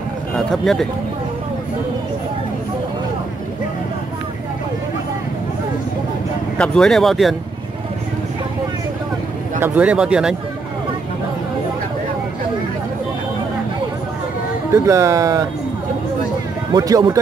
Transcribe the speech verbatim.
à, thấp nhất đi. Cặp dưới này bao tiền? Cặp dưới này bao tiền anh? Tức là một triệu một cây.